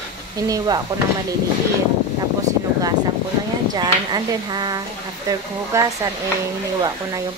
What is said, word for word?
hiniwa ko ng maliliit. Tapos, hinugasan ko na yan dyan. And then, ha, after ko hugasan, eh, hiniwa ko na yung